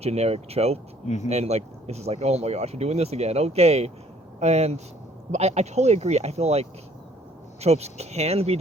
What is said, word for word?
generic trope, mm-hmm. and like this is like, oh my gosh, you're doing this again, okay. And but I, I totally agree. I feel like tropes can be